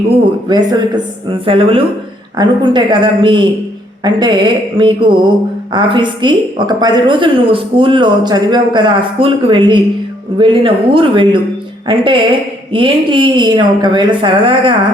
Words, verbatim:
వేసవి సెలవులు అనుకుంటే కదా మీ అంటే మీకు ఆఫీస్కి ఒక పది రోజులు నువ్వు స్కూల్లో చదివావు కదా, ఆ స్కూల్కి వెళ్ళి వెళ్ళిన ఊరు వెళ్ళు అంటే ఏంటి, ఈయన ఒకవేళ సరదాగా